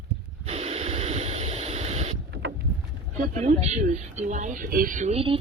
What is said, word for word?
The Bluetooth device is ready